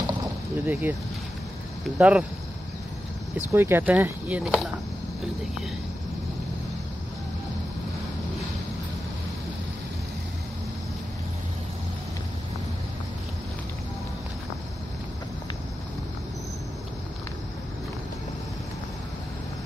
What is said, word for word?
ये देखिए डर इसको ही कहते हैं, ये निकला। देखिए